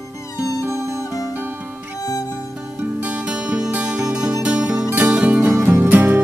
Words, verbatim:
(no speech)